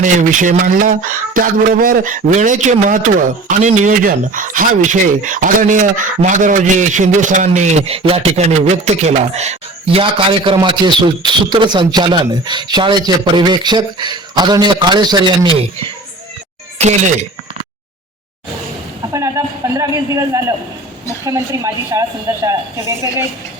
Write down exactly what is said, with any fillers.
विषय मांडला. त्याचबरोबर वेळेचे महत्व आणि नियोजन हा विषय आदरणीय माधवरावजी शिंदे सरांनी या ठिकाणी व्यक्त केला. या कार्यक्रमाचे सूत्रसंचालन शाळेचे पर्यवेक्षक आदरणीय काळे सर यांनी केले. आपण आता पंधरा वीस दिवस झालं मुख्यमंत्री माझी शाळा सुंदर शाळा हे वेगवेगळे